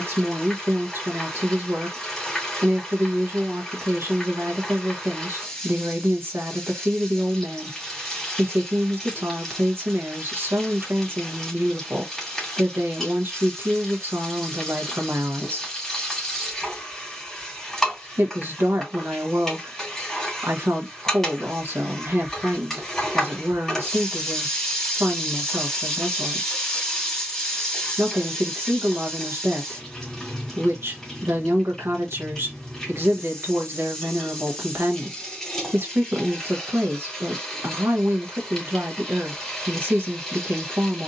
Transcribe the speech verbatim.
It's morning, finished what acted work, and after the usual occupations of Agatha were finished, the Arabian sat at the feet of the old man, and taking his guitar, played some airs so entrancing and beautiful that they at once drew tears of sorrow and delight from my eyes. It was dark when I awoke. I felt cold also, and half frightened, as it were, instinctively, finding myself so desolate. Nothing could exceed the love and respect which the younger cottagers exhibited towards their venerable companion. This frequently took place, but a high wind quickly dried the earth, and the season became far more